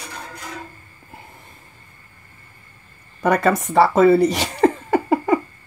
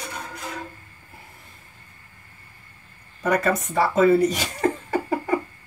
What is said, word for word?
برا كنصدع قولوا لي